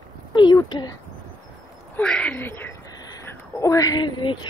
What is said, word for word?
Jag gjorde det. Åh herregud. Åh herregud.